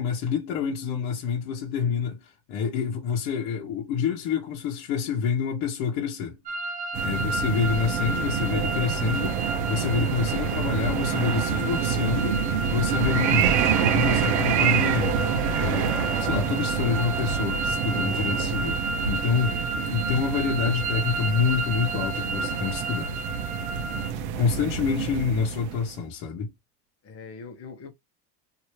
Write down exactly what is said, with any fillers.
começa literalmente usando o nascimento, você termina. É, e você, é, o, o direito civil é como se você estivesse vendo uma pessoa crescer. É, você vê ele nascendo, você vê ele crescendo, você vê ele começando a trabalhar, você vê ele se divorciando, você vê ele morrendo. É, sei lá, toda a história de uma pessoa que se estuda no direito civil. Então, tem uma variedade técnica muito, muito alta que você tem que estudar. Constantemente na sua atuação, sabe? É, eu, eu, eu